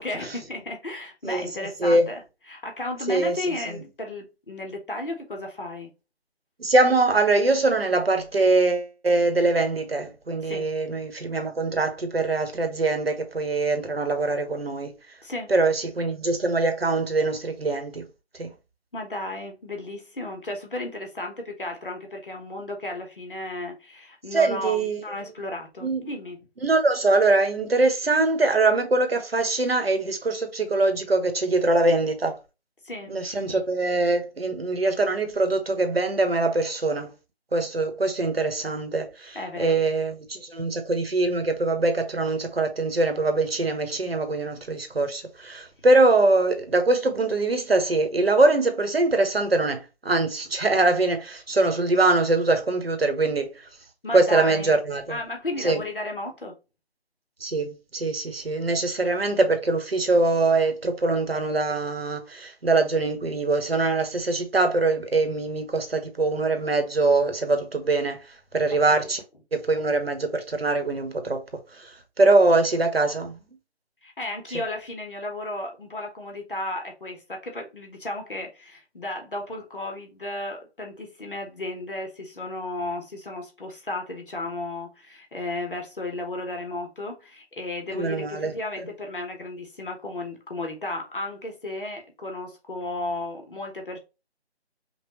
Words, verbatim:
Okay. Beh, Sì, sì, sì. interessante. Account Sì, sì, sì. managing, per il- nel dettaglio che cosa fai? Siamo, allora, io sono nella parte eh, delle vendite, Sì, quindi noi firmiamo contratti per altre aziende che poi entrano a lavorare con noi. sì. Però sì, quindi gestiamo gli account dei nostri clienti. Sì. Ma dai, bellissimo, cioè super interessante più che altro, anche perché è un mondo che alla fine non ho, Senti, non ho esplorato. mm, Dimmi. non lo so, allora, interessante. Allora, a me quello che affascina è il discorso psicologico che c'è dietro la vendita, Sì, nel senso che in, in realtà non è il prodotto che vende, ma è la persona. Questo, questo è interessante. è vero. E ci sono un sacco di film che poi vabbè catturano un sacco l'attenzione, poi vabbè il cinema è il cinema, quindi è un altro discorso. Però da questo punto di vista sì, il lavoro in sé per sé interessante non è, anzi, cioè alla fine sono sul divano seduto al computer, quindi Ma questa è la mia dai, giornata. ah, ma quindi Sì, lavori da remoto? sì, sì, sì, sì, necessariamente perché l'ufficio è troppo lontano da- dalla zona in cui vivo. Sono nella stessa città, però e mi, mi costa tipo un'ora e mezzo, se va tutto bene, per Ho arrivarci, capito. e poi un'ora e mezzo per tornare, quindi un po' troppo. Però sì, da casa. Eh, anch'io Sì. alla fine il mio lavoro, un po' la comodità è questa, che poi diciamo che da- dopo il Covid tantissime aziende si sono, si sono spostate, diciamo, eh, verso il lavoro da remoto e E devo meno dire che male. Sì. effettivamente per me è una grandissima como- comodità, anche se conosco molte persone